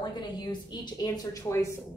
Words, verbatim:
I'm only going to use each answer choice